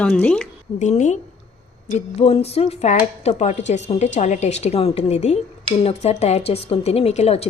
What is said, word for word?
ఉంది. దీన్ని with bones ఫ్యాట్తో పాటు చేసుకుంటే చాలా టేస్టీగా ఉంటుంది. ఇది దీన్ని ఒకసారి తయారు చేసుకుని తిని మీకు ఇలా వచ్చింది.